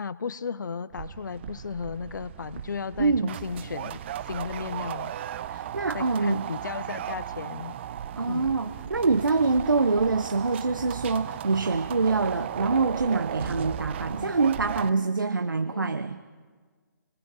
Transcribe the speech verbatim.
啊，不适合打出来，不适合那个版，就要再重新选新的面料了。那再看比较一下价钱。哦，那你在练斗牛的时候，就是说你选布料了，然后就拿给他们打版，这样他们打版的时间还蛮快的。